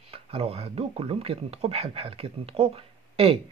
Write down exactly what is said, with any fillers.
الوغ هادو كلهم كيتنطقوا بحال بحال كيتنطقوا اي